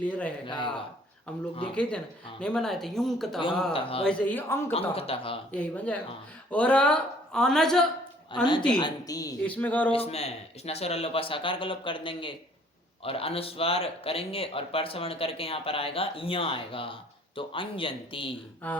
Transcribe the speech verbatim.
ले रहेगा, हम लोग देखे थे ना, नहीं बनाए थे युंकतः, वैसे ही अंकतः, यही बन जाएगा। और अनज अंति, इसमें करो, इसमें स्नश्वर लोपा साकार का लोप कर देंगे और अनुस्वार करेंगे और परसवर्ण करके यहाँ पर आएगा इया आएगा, तो अंजंती।